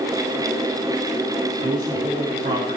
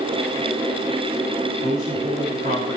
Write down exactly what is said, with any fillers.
Those who hold the property